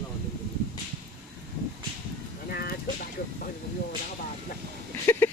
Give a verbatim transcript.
Nè, trước đại cực, tôi đừng vô đó bà.